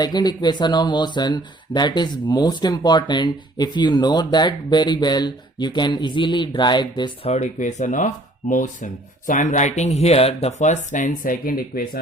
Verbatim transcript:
Second equation of motion, that is most important. If you know that very well, you can easily derive this third equation of motion. So I am writing here the first and second equation